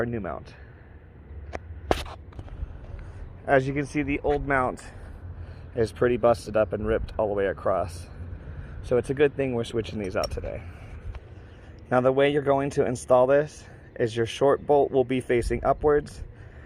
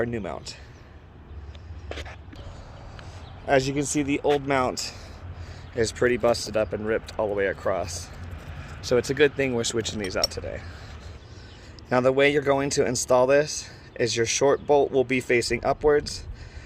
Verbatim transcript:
our new mount. As you can see, the old mount is pretty busted up and ripped all the way across. So it's a good thing we're switching these out today. Now the way you're going to install this is your short bolt will be facing upwards,